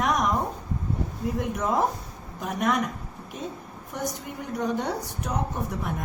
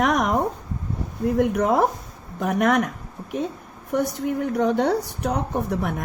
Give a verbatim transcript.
Now we will draw banana. Okay, first we will draw the stalk of the banana.